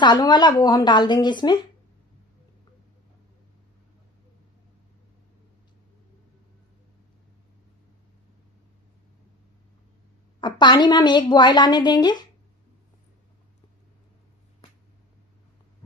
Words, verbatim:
कालों वाला वो हम डाल देंगे इसमें। अब पानी में हम एक बॉयल आने देंगे।